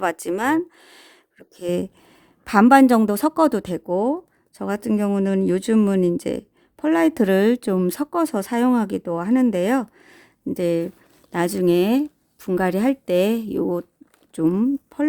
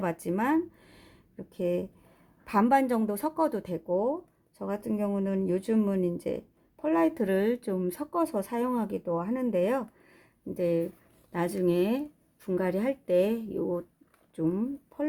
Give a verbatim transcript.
봤지만 이렇게 반반 정도 섞어도 되고, 저 같은 경우는 요즘은 이제 펄라이트를 좀 섞어서 사용하기도 하는데요. 이제 나중에 분갈이 할 때 요 좀 펄